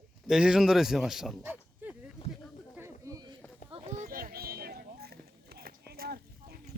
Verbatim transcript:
বেশি সুন্দর হয়েছে মাশাআল্লাহ।